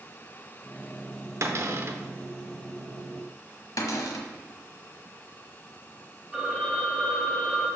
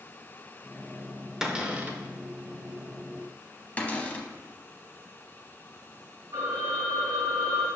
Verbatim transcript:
(no speech)